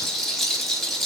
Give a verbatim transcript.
(no speech)